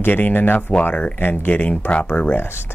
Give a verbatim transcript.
getting enough water, and getting proper rest.